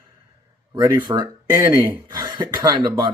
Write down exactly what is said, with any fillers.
ready for any kind of body.